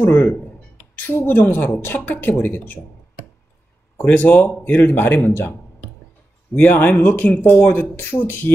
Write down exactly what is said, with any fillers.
to를 to 부정사로 착각해버리겠죠. 그래서 예를 들면 아래 문장 We are, I'm looking forward to the